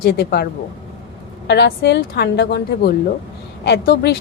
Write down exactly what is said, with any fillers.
যেতে পারবো। রাসেল ঠান্ডা কণ্ঠে বলল, এত বৃষ্টি